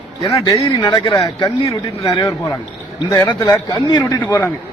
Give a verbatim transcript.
ஏன்னா டெய்லி நடக்கிற கண்ணீர் விட்டுட்டு நிறைய பேர் போறாங்க. இந்த இடத்துல கண்ணீர் விட்டுட்டு போறாங்க.